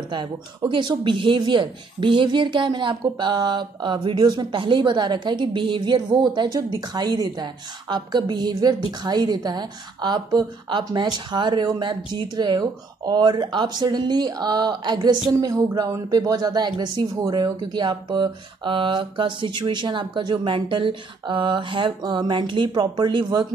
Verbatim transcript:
करता है वो। ओके, सो बिहेवियर, बिहेवियर क्या है, मैंने आपको वीडियोस में पहले ही बता रखा है कि बिहेवियर वो होता है जो दिखाई देता है, आपका बिहेवियर दिखाई देता है। आप आप मैच हार रहे हो, मैच जीत रहे हो और आप सडनली एग्रेशन में हो, ग्राउंड पे बहुत ज़्यादा एग्रेसिव हो रहे हो क्योंकि आप आ, का सिचुएशन, आपका जो मेंटल है, मेंटली प्रॉपरली वर्क